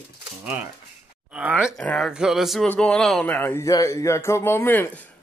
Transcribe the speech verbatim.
All right. All right, let's see what's going on now. You got you got a couple more minutes.